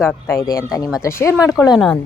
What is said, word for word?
ಆಗ್ತಾ ಇದೆ ಅಂತ ನಿಮ್ಮ ಹತ್ರ ಶೇರ್ ಮಾಡ್ಕೊಳ್ಳೋಣ ಅಂತ